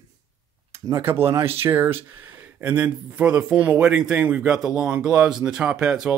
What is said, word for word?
And a couple of nice chairs. And then for the formal wedding thing, we've got the long gloves and the top hat. So